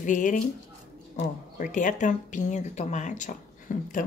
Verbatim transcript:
Verem, ó, cortei a tampinha do tomate, ó.